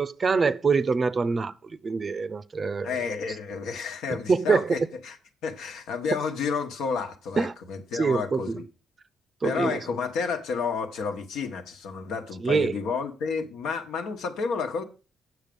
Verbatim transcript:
Toscana e poi ritornato a Napoli, quindi è un'altra... Eh, diciamo che abbiamo gironzolato, ecco, Sì, mettiamola un così. pochino. Però pochino ecco, sì. Matera ce l'ho ce l'ho vicina, ci sono andato un paio di Sì, volte, ma, ma non sapevo la cosa.